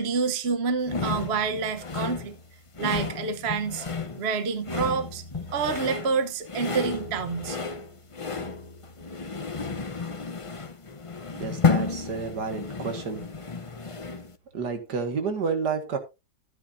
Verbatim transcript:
reduce human uh, wildlife conflict, like elephants raiding crops or leopards entering towns. Yes, that's a valid question. Like uh, human wildlife co-